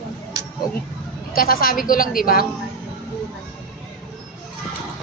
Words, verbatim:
Kasasabi ko lang, di ba?